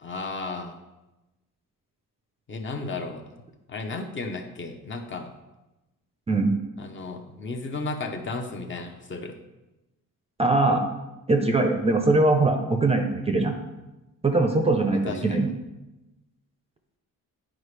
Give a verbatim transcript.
あー、え、なんだろう。あれ、なんて言うんだっけ、なんか、うん。あの、水の中でダンスみたいなのする。ああ、いや違うよ。でもそれはほら、屋内でできるじゃん。これ多分外じゃなえ、いとできないよ。確かに。